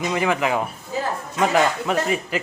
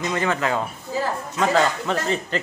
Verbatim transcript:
नहीं मुझे मत लगाओ, मत लगाओ, मत प्लीज।